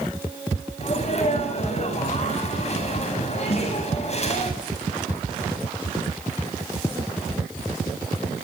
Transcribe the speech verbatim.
(no speech)